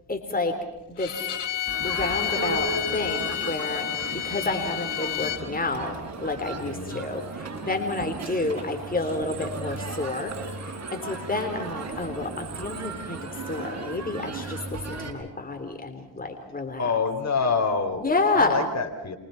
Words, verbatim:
it's like this roundabout thing where because I haven't been working out like I used to, then when I do, I feel a little bit more sore. And so then I'm like, oh, well, I'm feeling kind of sore. Maybe I should just listen to my body and like relax. Oh, no. Yeah. I like that feeling.